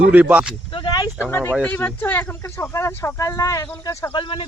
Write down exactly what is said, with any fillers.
দূরে বাসে। তো গাইস তোমরা দেখতেই পাচ্ছ এখনকার সকাল আর সকাল না, এখনকার সকাল মানে